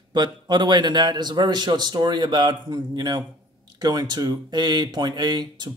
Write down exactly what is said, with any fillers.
But other way than that, it's a very short story about, you know, going to A, point A to